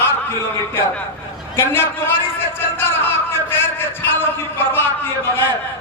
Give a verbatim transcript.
आठ किलोमीटर कन्याकुमारी से चलता रहा, अपने पैर के छालों की परवाह किए बगैर।